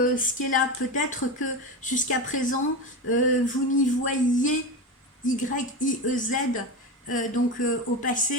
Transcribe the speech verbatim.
Euh, ce qui est là, peut-être que jusqu'à présent, euh, vous n'y voyez Y I E Z, euh, donc euh, au passé,